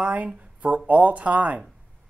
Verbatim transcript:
for all time.